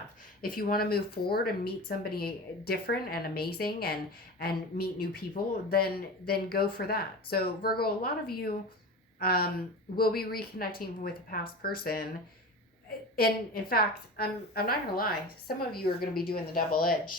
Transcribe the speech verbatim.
If you want to move forward and meet somebody different and amazing and and meet new people, then then go for that. So Virgo, a lot of you um, will be reconnecting with a past person. And in fact, I'm I'm not gonna lie, some of you are gonna be doing the double edge.